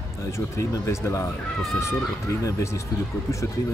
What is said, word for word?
Deci o treime înveți de la profesor, o treime înveți din studiu propriu și o treime